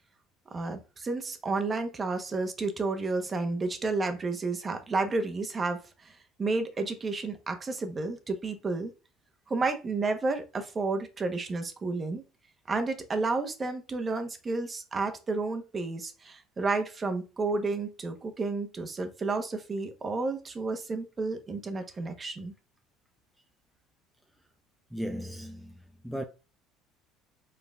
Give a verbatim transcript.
Uh, since online classes, tutorials, and digital libraries have, libraries have made education accessible to people who might never afford traditional schooling, and it allows them to learn skills at their own pace, right from coding to cooking to s- philosophy, all through a simple internet connection. Yes, but